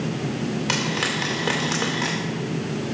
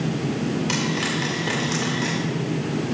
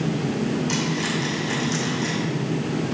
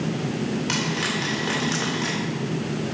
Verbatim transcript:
(no speech)